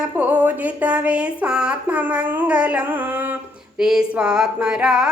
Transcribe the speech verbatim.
పూజితవే స్వాత్మమంగళం రే స్వాత్మరా